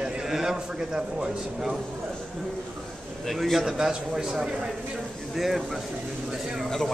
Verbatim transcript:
You never forget that voice, you know? You got the best voice out there. You did, Mister Midwest.